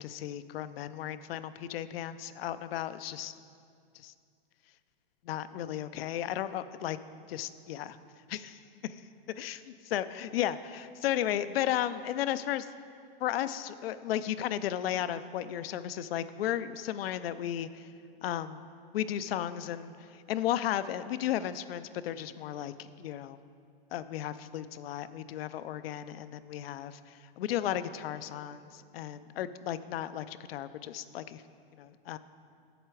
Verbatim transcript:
to see grown men wearing flannel P J pants out and about. It's just, just not really okay. I don't know, like, just, yeah. So, yeah. So anyway, but, um, and then as far as for us, like you kind of did a layout of what your service is like. We're similar in that we, um, we do songs and, and we'll have, we do have instruments, but they're just more like, you know, uh, we have flutes a lot. We do have an organ, and then we have, we do a lot of guitar songs and, or like not electric guitar, but just like, you know, uh,